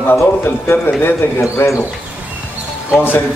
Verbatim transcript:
Gobernador del P R D de Guerrero.